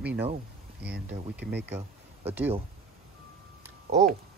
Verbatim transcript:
me know, and uh, we can make a, a deal. Oh,